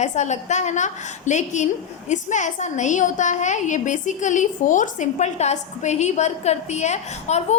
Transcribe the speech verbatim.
ऐसा लगता है ना, लेकिन इसमें ऐसा नहीं होता है। ये बेसिकली फोर सिंपल टास्क पे ही वर्क करती है और वो